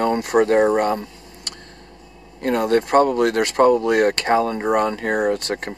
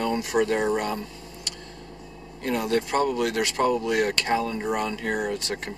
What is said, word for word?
known for their, um, you know, they've probably, there's probably a calendar on here. It's a computer.